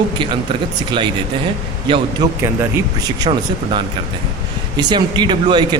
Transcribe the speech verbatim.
के अंतर्गत सिखलाई देते हैं या उद्योग के अंदर ही प्रशिक्षण उसे प्रदान करते हैं। इसे हम टी डब्ल्यू आई के